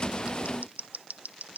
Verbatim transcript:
(no speech)